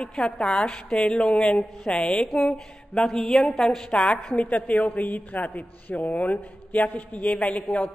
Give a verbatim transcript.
Darstellungen zeigen, variieren dann stark mit der Theorietradition, der sich die jeweiligen